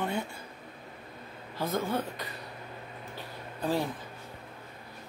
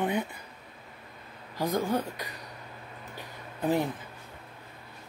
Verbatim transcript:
on it. How's it look? I mean,